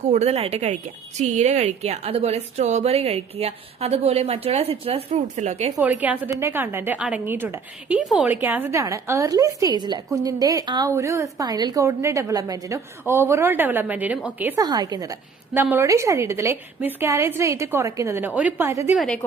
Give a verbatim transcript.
കൂടുതലായിട്ട് കഴിക്കുക. ചീര കഴിക്കുക, അതുപോലെ സ്ട്രോബെറി കഴിക്കുക, അതുപോലെ മറ്റുള്ള സിട്രസ് ഫ്രൂട്ട്സിലൊക്കെ ഫോളിക് ആസിഡിന്റെ കണ്ടന്റ് അടങ്ങിയിട്ടുണ്ട്. ഈ ഫോളിക് ആസിഡ് ആണ് ഏർലി സ്റ്റേജിൽ കുഞ്ഞിന്റെ ആ ഒരു സ്പൈനൽ കോഡിന്റെ ഡെവലപ്മെന്റിനും ഓവറോൾ ഡെവലപ്മെന്റിനും ഒക്കെ സഹായിക്കുന്നത്. നമ്മളുടെ ശരീരത്തിലെ മിസ്കാരേജ് റേറ്റ് കുറയ്ക്കുന്നതിന് ഒരു പരിധി വരെ